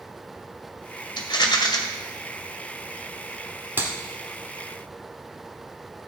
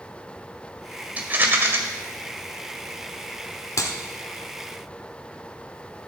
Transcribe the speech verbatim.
(no speech)